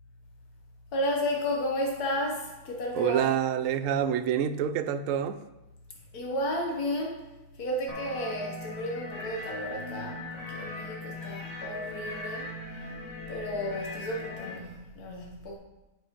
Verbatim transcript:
Hola Seiko, ¿cómo estás? ¿Qué tal te va? Hola Aleja, muy bien. ¿Y tú? ¿Qué tal todo? Igual, bien. Fíjate que estoy muriendo un poco de calor acá. Aquí en México está horrible, pero estoy soportando, la verdad.